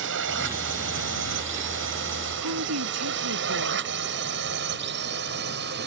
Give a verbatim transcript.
Who do you take me for?